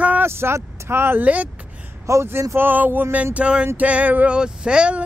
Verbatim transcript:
Catholic housing for women to Ontario sell.